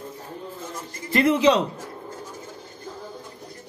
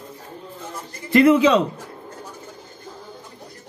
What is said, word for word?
चीजू क्या हो